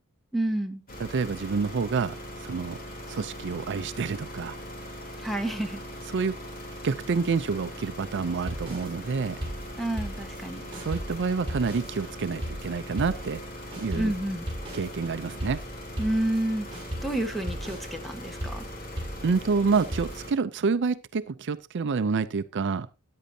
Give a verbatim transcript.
うん。例えば自分の方がその組織を愛してるとか、はい。そういう逆転現象が起きるパターンもあると思うので、うん、確かに。そういった場合はかなり気をつけないといけないかなっていううんうん。経験がありますね。うーん、どういう風に気をつけたんですか？うんと、まあ、気をつけるそういう場合って結構気をつけるまでもないというか、